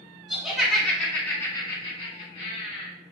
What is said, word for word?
(no speech)